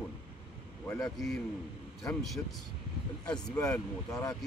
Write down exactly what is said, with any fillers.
ولكن تمشت الأزبال المتراكمة